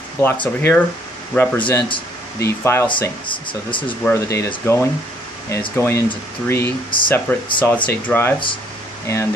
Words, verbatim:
blocks over here represent the file sinks. So this is where the data is going, and it's going into three separate solid-state drives, and